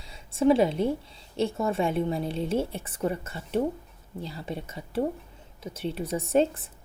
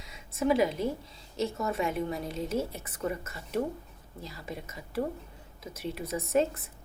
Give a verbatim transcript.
similarly एक और value मैंने ले ली, x को रखा टू, यहाँ पे रखा टू, तो थ्री टू ज़ा सिक्स,